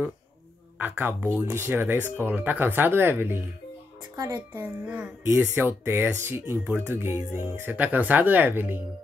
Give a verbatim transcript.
Acabou de chegar da escola. Tá cansado, Evelyn? Esse é o teste em português, hein? Você tá cansado, Evelyn?